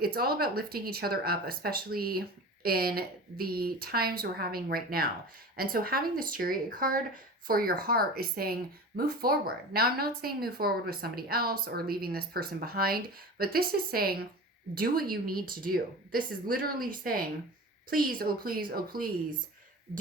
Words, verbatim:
it's all about lifting each other up, especially in the times we're having right now. And so having this Chariot card for your heart is saying, move forward. Now, I'm not saying move forward with somebody else or leaving this person behind, but this is saying, do what you need to do. This is literally saying, please, oh, please, oh, please,